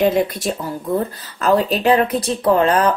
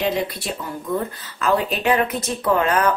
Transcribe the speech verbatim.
रखी अंगूर आउ एटा रखी कला